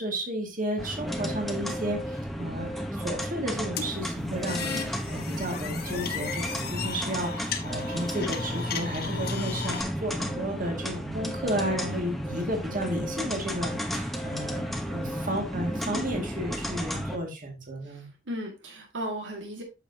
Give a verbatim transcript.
者是一些生活上的一些呃琐碎的这种事情，会让你比较的纠结，就是究竟是要呃凭自己的直觉，还是说真的是要做很多的这种功课啊，然后以一个比较理性的这个呃方呃方面去去做选择呢？嗯，嗯，我很理解